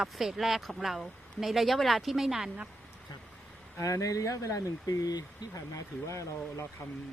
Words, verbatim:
เฟสแรกของเราในระยะเวลาที่ไม่นานนักในระยะเวลาหนึ่งปีที่ผ่านมาถือว่าเราเราทำ